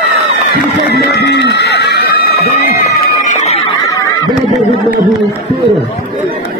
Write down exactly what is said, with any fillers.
David David